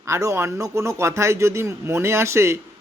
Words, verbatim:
আরও অন্য কোনো কথাই যদি মনে আসে